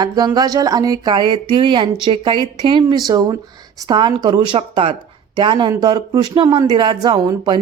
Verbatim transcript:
गंगाजल आणि काळे तीळ यांचे काही थेंब मिसळून स्नान करू शकतात. त्यानंतर कृष्ण मंदिरात जाऊन